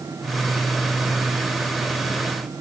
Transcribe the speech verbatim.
(no speech)